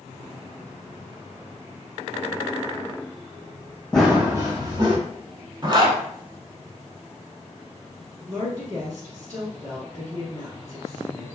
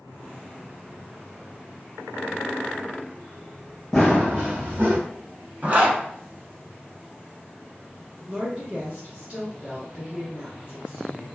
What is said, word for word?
Lord De Guest still felt that he had not succeeded.